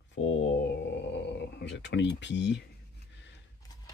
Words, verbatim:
for, what was it, twenty p.